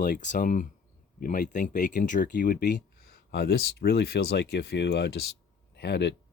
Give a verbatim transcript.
like some you might think bacon jerky would be. Uh, this really feels like if you uh, just had it